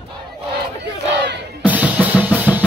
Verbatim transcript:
(no speech)